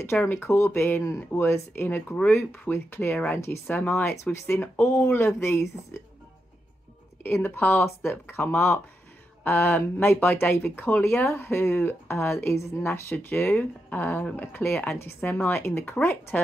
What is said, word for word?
Jeremy Corbyn was in a group with clear anti-Semites. We've seen all of these in the past that have come up, um, made by David Collier, who uh, is Nasher Jew, um, a clear anti-Semite. In the correct term,